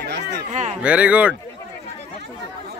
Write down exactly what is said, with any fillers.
Very good.